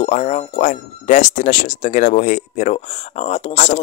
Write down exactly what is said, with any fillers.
arang kuan destinasyon sa itong ginabuhi, pero ang atong sa